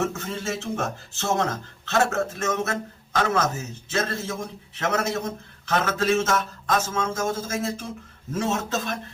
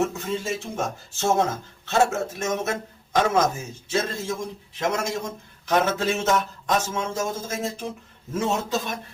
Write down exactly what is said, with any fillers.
dhufnillee chunga soomana khara biratti leewamu kan alumaa fi jarri kiyya kun shamara kiyya kun karra daliluta asumaanu daawwattoota keenya jechuun nu hordofan